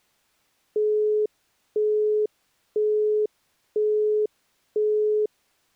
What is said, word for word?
(no speech)